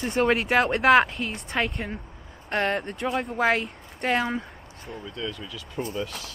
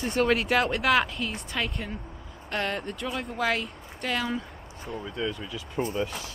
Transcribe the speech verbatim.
He's already dealt with that. He's taken uh, the driveway down. So what we do is we just pull this